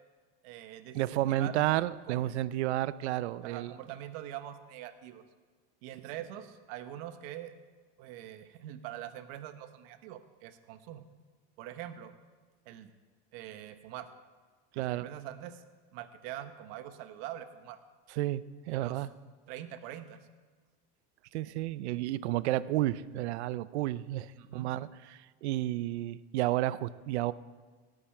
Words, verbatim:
eh, de fomentar, de incentivar, claro. El... comportamientos, digamos, negativos. Y entre esos, hay algunos que eh, para las empresas no son negativos, que es consumo. Por ejemplo, el eh, fumar. Claro. Las empresas antes marketeaban como algo saludable fumar. Sí, es verdad. treinta, cuarenta. Sí, sí, y, y como que era cool, era algo cool uh-huh. fumar. Y, y ahora, just, y ahora